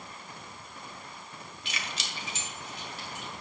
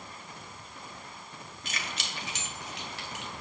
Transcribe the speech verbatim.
(no speech)